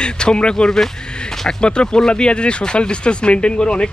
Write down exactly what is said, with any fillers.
তোমরা করবে। একমাত্র পল্লা দিয়ে আছে যে সোশ্যাল ডিস্টেন্স মেনটেন করে অনেক